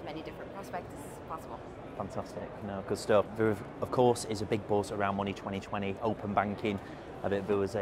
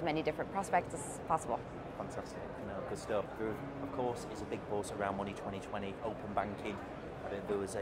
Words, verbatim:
many different prospects as possible. Fantastic, no, good stuff. There, of course, is a big buzz around Money twenty twenty, open banking. I bet there was a